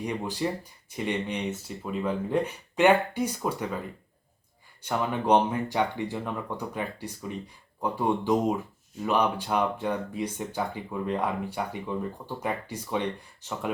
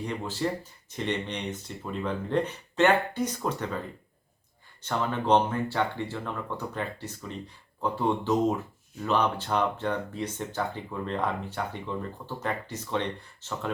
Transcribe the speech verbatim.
গৃহে বসে ছেলে মেয়ে স্ত্রী পরিবার মিলে প্র্যাকটিস করতে পারি। সামান্য গভর্নমেন্ট চাকরির জন্য আমরা কত প্র্যাকটিস করি, কত দৌড় লাভ ঝাঁপ, যারা বিএসএফ চাকরি করবে, আর্মি চাকরি করবে, কত প্র্যাকটিস করে, সকালে